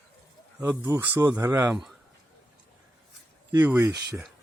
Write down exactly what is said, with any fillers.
від двохсот грам і вище.